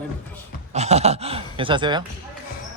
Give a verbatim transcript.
괜찮으세요?